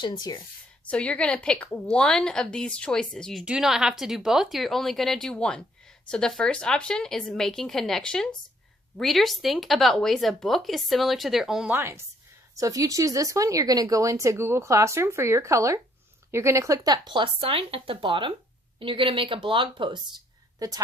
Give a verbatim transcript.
options here. So you're going to pick one of these choices. You do not have to do both. You're only going to do one. So the first option is making connections. Readers think about ways a book is similar to their own lives. So if you choose this one, you're going to go into Google Classroom for your color. You're going to click that plus sign at the bottom, and you're going to make a blog post.